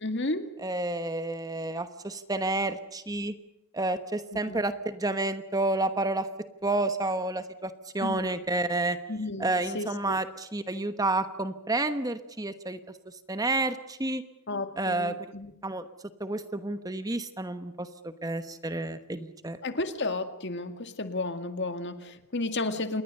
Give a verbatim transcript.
Mh-mh. ehm, a sostenerci, ehm, c'è sempre l'atteggiamento, la parola affettuosa o la Mh-mh. situazione che, Mh-mh. ehm, Sì, sì. insomma ci aiuta a comprenderci e ci aiuta a sostenerci. Ehm, Ottimo. quindi Mh. diciamo sotto questo punto di vista non posso che essere felice. Eh, questo è ottimo, questo è buono, buono. Quindi diciamo siete un